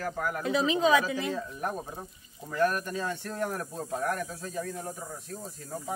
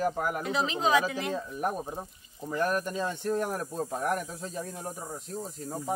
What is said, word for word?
Pagar la luz, el domingo va a tener... Tenía, el agua, perdón. Como ya la tenía vencido, ya no le pude pagar, entonces ya vino el otro recibo, si no paga.